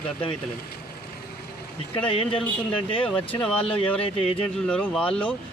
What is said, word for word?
అర్థమవుతలేదు. ఇక్కడ ఏం జరుగుతుందంటే వచ్చిన వాళ్ళు ఎవరైతే ఏజెంట్లు ఉన్నారో వాళ్ళు